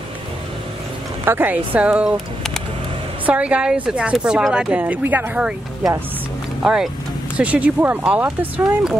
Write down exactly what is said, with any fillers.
Okay, so sorry guys, it's yeah, super, super loud, loud again. We gotta hurry. Yes. All right. So should you pour them all out this time? Or